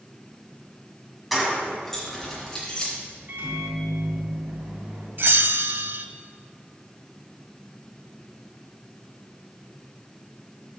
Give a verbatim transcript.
(no speech)